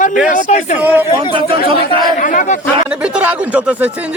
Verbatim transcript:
ভিতরে আগুন চলতেছে।